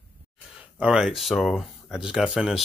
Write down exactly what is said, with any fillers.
All right, so I just got finished